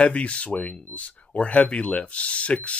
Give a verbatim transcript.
heavy swings or heavy lifts, six